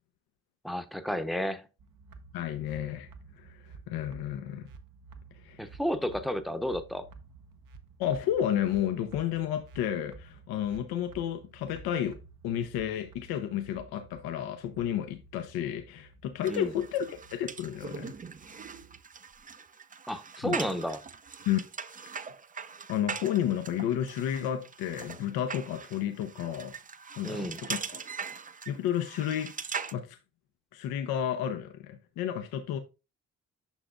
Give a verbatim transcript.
あ、高いね。高いね。うんうんうん。え、フォーとか食べた？どうだった？あ、フォーはね、もうどこにでもあって、あの、もともと食べたいお店、行きたいお店があったから、そこにも行ったし、と大抵ホうん。テルにも出てくるんだよね。あ、そうなんだ。うん。あの、フォーにもなんかいろいろ種類があって、豚とか鶏とか、なんだろう、ちょっうん。と、いろいろ種類、まあ、つ種類があるのよね。で、なんか一通